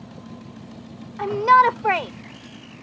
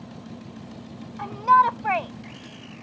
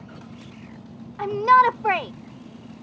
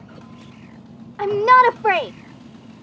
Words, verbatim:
I'm not afraid.